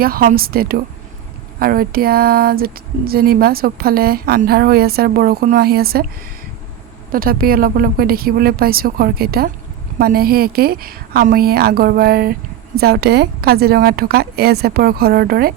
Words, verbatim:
হোমষ্টেটো আৰু এতিয়া যেনিবা সবফালে আন্ধাৰ হৈ আছে আৰু বৰষুণো আহি আছে তথাপি অলপ অলপকৈ দেখিবলৈ পাইছো ঘৰকেইটা মানে সেই একেই আমি আগৰবাৰ যাওঁতে কাজিৰঙাত থকা এজেপৰ ঘৰৰ দৰে